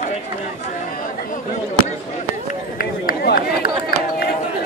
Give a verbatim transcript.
Thanks, man.